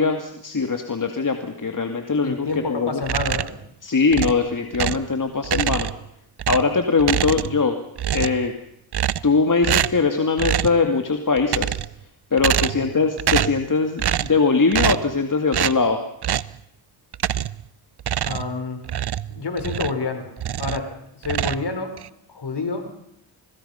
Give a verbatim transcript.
sin responderte ya, porque realmente lo único que... no pasa nada. Sí, no, definitivamente no pasa en vano. Ahora te pregunto yo, eh, tú me dices que eres una mezcla de muchos países, pero ¿te sientes, te sientes de Bolivia o te sientes de otro lado? Um, yo me siento boliviano. Ahora, soy boliviano, judío,